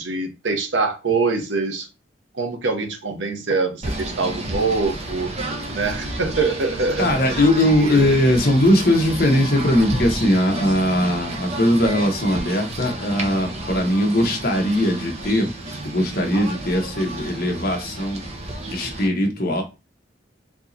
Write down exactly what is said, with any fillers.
de testar coisas, como que alguém te convence a você testar algo novo, né? Cara, eu, eu, é, são duas coisas diferentes aí pra mim, porque assim, a, a, a coisa da relação aberta, a, pra mim, eu gostaria de ter, eu gostaria de ter essa elevação espiritual